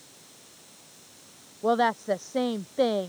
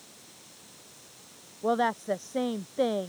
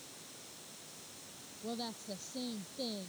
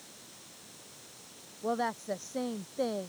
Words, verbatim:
Well, that's the same thing.